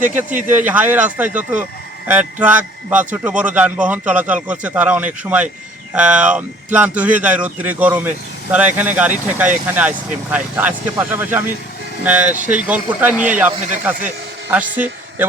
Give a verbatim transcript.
দেখেছি যে হাইওয়ে রাস্তায় যত ট্রাক বা ছোট বড় যানবাহন চলাচল করছে তারা অনেক সময় ক্লান্ত হয়ে যায় রোদ্রে গরমে, তারা এখানে গাড়ি ঠেকায়, এখানে আইসক্রিম খায়। আজকে পাশাপাশি আমি সেই গল্পটা নিয়েই আপনাদের কাছে আসছি।